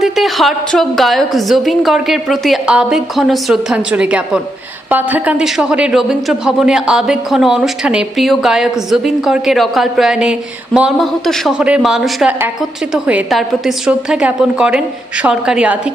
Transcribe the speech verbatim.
Heartthrob গায়ক জুবিন গর্গের প্রতি আবেগঘন শ্রদ্ধাঞ্জলি জ্ঞাপন। পাথারকান্দি শহরের রবীন্দ্র ভবনে আবেগঘন অনুষ্ঠানে প্রিয় গায়ক জুবিন গর্গের অকাল প্রয়াণে মর্মাহত শহরের মানুষরা একত্রিত হয়ে তার প্রতি শ্রদ্ধা জ্ঞাপন করেন সরকারি আধিকারিক